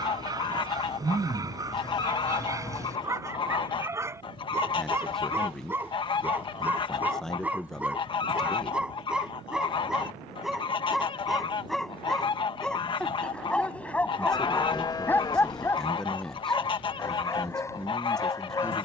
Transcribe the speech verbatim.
Hmm. And Teacher Henry walked up by the side of her brother to bathe. Consider how perplexing and annoying her parents' remains as including